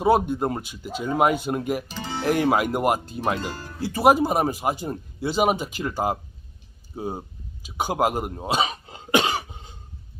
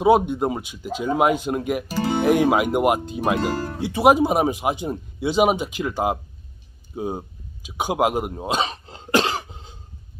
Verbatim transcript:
트롯 리듬을 칠 때 제일 많이 쓰는 게 A 마이너와 D 마이너. 이 두 가지만 하면 사실은 여자 남자 키를 다 그 커버하거든요.